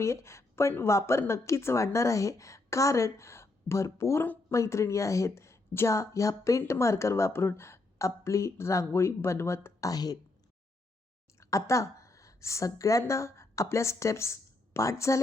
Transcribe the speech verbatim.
आहे, पण वापर नक्कीच वाढणार आहे, कारण भरपूर मैत्रिणी आहेत ज्या ह्या पेंट मार्कर वापरून आपली रांगोळी बनवत आहेत. आता सगळ्यांना आपल्या स्टेप्स पाठ झाले